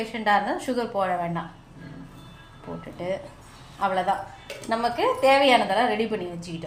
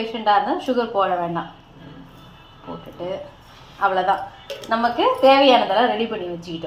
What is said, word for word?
பேஷண்ட்டாக இருந்தால் சுகர் போட வேண்டாம். போட்டுட்டு அவ்வளோதான், நமக்கு தேவையானதெல்லாம் ரெடி பண்ணி வச்சுக்கிட்டோம்.